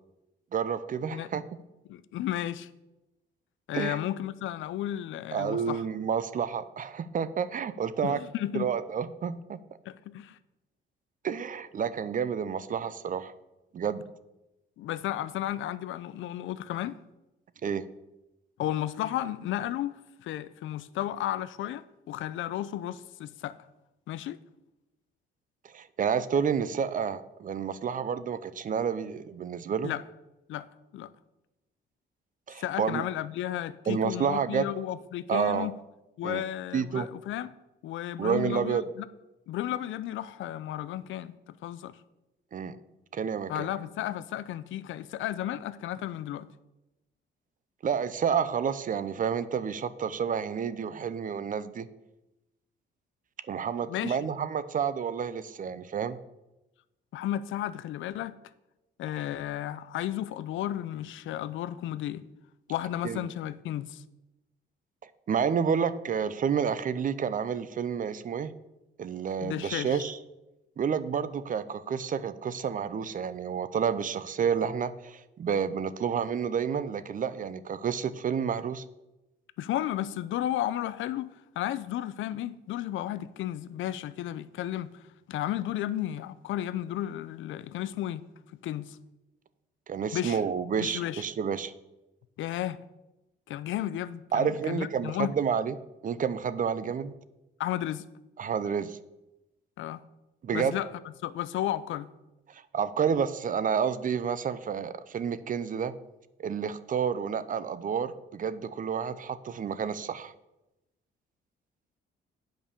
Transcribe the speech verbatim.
جرب كده. م- ماشي. آه، ممكن مثلا اقول آه، المصلحة. المصلحة. قلت معاك كتير وقت أهو. لا كان جامد المصلحة الصراحة، بجد. بس انا بس انا عندي عندي بقى نق- نق- نقطة كمان. ايه؟ هو المصلحة نقله في في مستوى اعلى شوية وخلاه راسه براس السقا. ماشي. يعني عايز تقولي ان السقة من المصلحة برضو ما كانتش نقلة بي- بالنسبة له؟ لا لا لا، السقا هو كان عامل الم- قبليها تيتو المصلحة مافيا جت. وافريكانو اه. و... مم. تيتو. و- وفاهم وابراهيم وابراهيم الابيض. الابيض. لا، ابراهيم الابيض يا ابني راح مهرجان، كان انت بتهزر. مم. كان يا فلا، مكان. في السقا في السقا كان تي كان السقا زمان كان اتقل من دلوقتي. لا السقة خلاص يعني، فاهم انت، بيشطب شبه هنيدي وحلمي والناس دي. ومحمد، مع ان ماشي. محمد سعد والله لسه يعني فاهم. محمد سعد خلي بالك، آه عايزه في ادوار مش ادوار كوميديه، واحده مثلا شبه كنز. مع اني بقول لك الفيلم الاخير ليه كان عامل فيلم اسمه ايه، الدشاش. الدشاش. بيقول لك برضو ك- كقصه كانت قصه مهروسه، يعني هو طالع بالشخصيه اللي احنا ب- بنطلبها منه دايما، لكن لا يعني كقصه فيلم مهروسه. مش مهم، بس الدور هو عمله حلو. انا عايز دور فاهم ايه، دور شبه واحد الكنز باشا كده بيتكلم. كان عامل دور يا ابني عبقري يا ابني، دور ال- كان اسمه ايه في الكنز؟ كان بشر اسمه بشر بشر باشا. بشر باشا. ياه، كان جامد يا ابني، عارف كان مين كان اللي لا كان كان مخدم وهم. عليه، مين كان مخدم عليه جامد؟ احمد رزق. احمد رزق. اه. بس بجد. لا، بس بس هو عبقري. عبقري، بس انا قصدي مثلا في فيلم الكنز ده اللي اختار ونقى الادوار بجد، كل واحد حطه في المكان الصح.